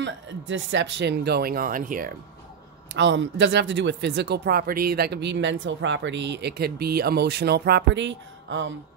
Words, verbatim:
deception going on here. Um, doesn't have to do with physical property. That could be mental property. It could be emotional property. Um,